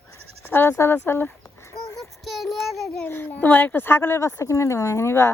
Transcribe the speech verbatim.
চলো চলো চলো তোমার একটা ছাগলের বাচ্চা কিনে দেবো নিবা?